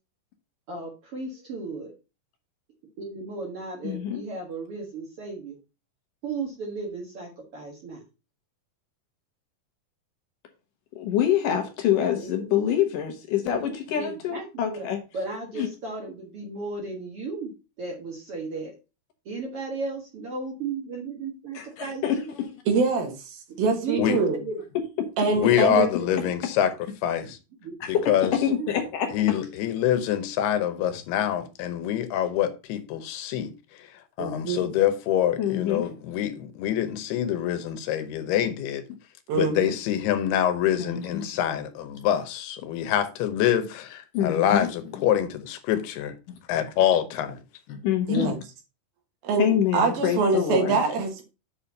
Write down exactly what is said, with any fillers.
uh, priesthood anymore now that Mm-hmm. we have a risen Savior. Who's the living sacrifice now? We have to, as the believers. Is that what you're getting to? Exactly. But, Okay. but I just thought it would be more than you that would say that. Anybody else know who the living sacrifice is? Yes, yes, we We do. And we are the and living sacrifice because he he lives inside of us now, and we are what people see. Um, so Mhm. therefore, you hmm know, we we didn't see the risen Savior; they did, but Mm. they see him now risen inside of us. So we have to live our hmm lives according to the Scripture at all times. hmm Yes. And I Amen. just Praise want the to say Lord. that has